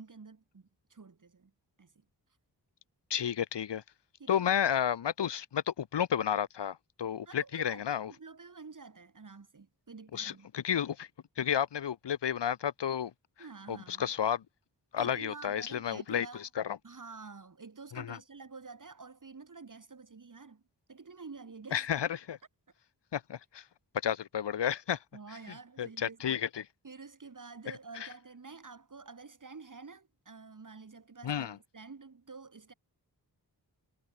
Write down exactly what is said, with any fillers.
के अंदर छोड़ते जाए ऐसे। ठीक है ठीक है। ठीक तो है। मैं अ, मैं तो उस मैं तो उपलों पे बना रहा था, तो हाँ उपले तो ठीक रहेंगे ना? उप, उपलों पे भी बन जाता है आराम से, कोई दिक्कत उस नहीं है। क्योंकि उप, क्योंकि आपने भी उपले पे ही बनाया था, तो हाँ वो उसका हाँ। स्वाद अलग लेकिन ही हाँ होता है, इसलिए वही मैं है उपले ही थोड़ा। कोशिश कर रहा हाँ एक तो उसका हूँ। टेस्ट अलग हो जाता है और फिर ना थोड़ा गैस तो बचेगी यार, तो कितनी महंगी आ रही है गैस। अरे पचास रुपए बढ़ गए। हाँ यार अच्छा सीरियसली। ठीक है ठीक। फिर उसके बाद अ, क्या करना है आपको, अगर स्टैंड है ना, अ, मान लीजिए आपके पास है हम्म। स्टैंड, तो स्टैंड